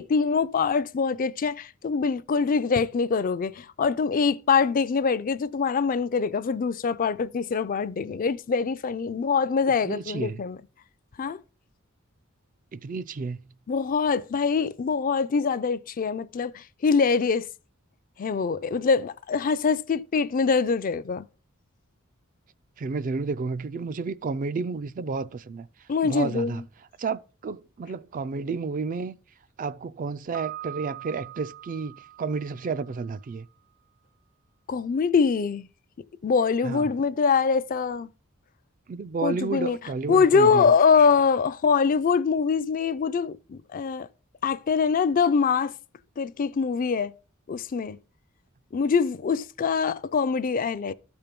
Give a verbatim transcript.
तीनों पार्ट्स बहुत ही अच्छे हैं, तुम बिल्कुल रिग्रेट नहीं करोगे। और तुम एक पार्ट देखने बैठ गए तो तुम्हारा मन करेगा फिर दूसरा पार्ट और तीसरा पार्ट देखने का। इट्स वेरी फनी, बहुत मजा आएगा इतनी तुम्हें अच्छी है। देखने में। हाँ, इतनी अच्छी है। बहुत भाई, बहुत ही ज्यादा अच्छी है, मतलब हिलेरियस है वो, मतलब हंस हंस के पेट में दर्द हो जाएगा। फिर मैं जरूर देखूंगा, क्योंकि मुझे भी कॉमेडी मूवीज ना बहुत पसंद है। मुझे बहुत भी। ज्यादा। अच्छा, आपको मतलब कॉमेडी मूवी में आपको कौन सा एक्टर या फिर एक्ट्रेस की कॉमेडी सबसे ज्यादा पसंद आती है? कॉमेडी बॉलीवुड हाँ, में तो यार ऐसा मतलब कुछ भी बॉलीवुड नहीं। वो टॉलीवुड जो कोई भी। हॉलीवुड मूवीज में वो जो एक्टर है ना, द मास्क करके एक मूवी है, उसमें मुझे उसका कॉमेडी आई लाइक।